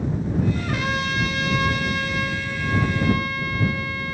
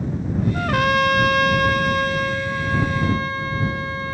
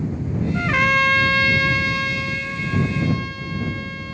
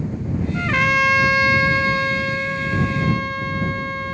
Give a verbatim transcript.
(no speech)